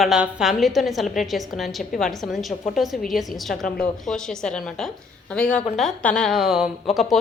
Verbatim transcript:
వాళ్ళ ఫ్యామిలీతో నేను సెలబ్రేట్ చేసుకున్నాను అని చెప్పి వాటికి సంబంధించిన ఫొటోస్ వీడియోస్ ఇన్స్టాగ్రామ్లో పోస్ట్ చేశారనమాట. అవే కాకుండా తన ఒక పోస్ట్